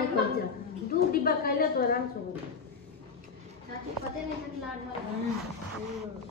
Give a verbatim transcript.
दूध डिब्बा खाइला तो आराम से हो गया।